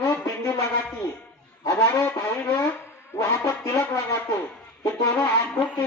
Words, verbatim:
बिंदी लगाती है, हमारे भाई लोग वहाँ पर तिलक लगाते हैं, ये दोनों आंखों के